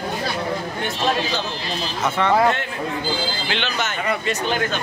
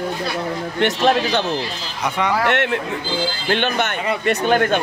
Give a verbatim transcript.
press ক্লাবে যাব আচ্ছা এই মিলন ভাই প্রেস ক্লাবে যাব